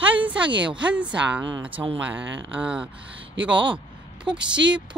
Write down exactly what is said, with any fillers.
환상이에요, 환상. 정말 어, 이거 폭시